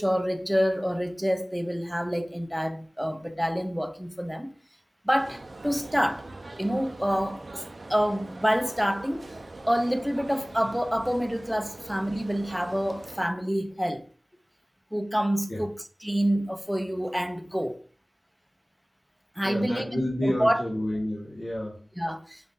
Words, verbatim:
or richer or richest, they will have like entire uh, battalion working for them. But to start, you know uh, s- uh, while starting, a little bit of upper upper middle class family will have a family help who comes, Yeah. cooks, clean uh, for you and go. I Yeah, believe that in will be what. also going. uh, Yeah. Yeah,